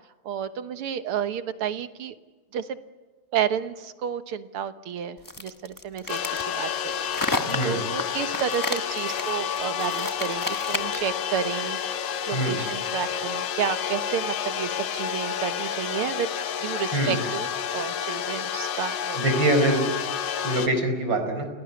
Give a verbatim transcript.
और तो मुझे अ, ये बताइए कि जैसे पेरेंट्स को चिंता होती है, जिस तरह से मैं सेफ्टी की बात करूँ, तो जी। वो किस तरह से इस चीज़ को बैलेंस करेंगे? फ़ोन चेक करें, लोकेशन हुँ। ट्रैकिंग, क्या कैसे मतलब ये सब चीज़ें करनी चाहिए with due hmm. Respect to children's का देखिए, प्राइवेसी? अगर लोकेशन की बात है ना,